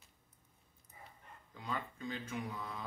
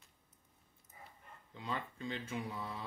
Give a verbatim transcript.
有marca primeiro de um lado.